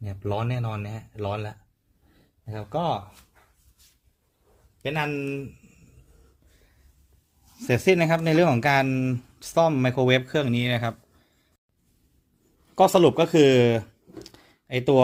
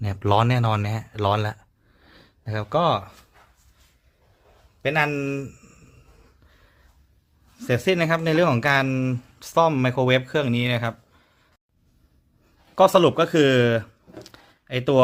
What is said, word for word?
นะครับร้อนแน่นอนนะฮะร้อนแล้วนะครับก็เป็นอันเสร็จสิ้นนะครับในเรื่องของการซ่อมไมโครเวฟเครื่องนี้นะครับก็สรุปก็คือไอตัว